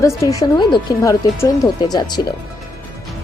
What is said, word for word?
Station হয়ে দক্ষিণ ভারতে ট্রেন ধরতে যাচ্ছিল।